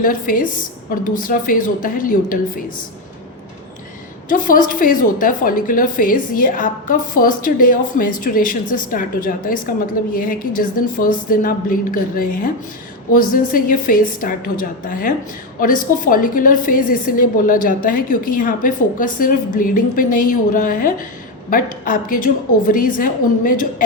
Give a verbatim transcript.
Phase और दूसरा phase होता है ल्यूटल फेज़। जो फर्स्ट फेज़ होता है फॉलिकुलर फेज़, ये आपका फर्स्ट डे ऑफ मेंस्ट्रुएशन से स्टार्ट हो जाता है। इसका मतलब ये है कि जिस दिन फर्स्ट दिन आप ब्लीड कर रहे हैं उस दिन से ये फेज़ स्टार्ट हो जाता है। और इसको फॉलिकुलर फेज़ इसलिए बोला जाता है क्योंकि यहाँ पे फोकस सिर्फ ब्लीडिंग पे नहीं हो रहा है, बट आपके जो ओवरीज़ हैं उनमें जो